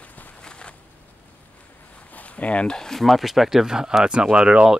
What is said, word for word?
And from my perspective, uh, it's not loud at all.